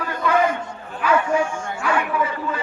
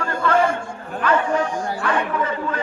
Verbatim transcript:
করেন